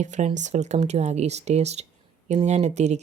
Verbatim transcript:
Hi friends, welcome to ആഗീസ് taste. ഇന്ന് ഞാൻ എത്തിയിരിക്കുന്നത്